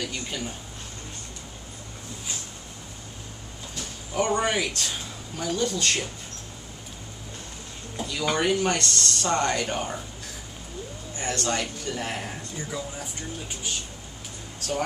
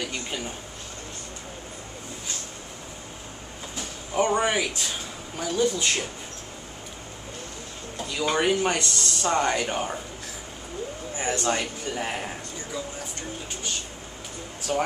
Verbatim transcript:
that you can. Alright, my little ship. You are in my side arc, as I planned. You're going after little ship.